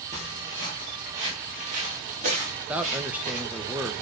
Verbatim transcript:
without understanding her words.